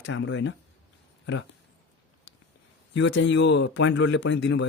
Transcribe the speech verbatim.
हाम्रो हैन र यो चाहिँ यो पोइन्ट लोडले पनि दिनुभयो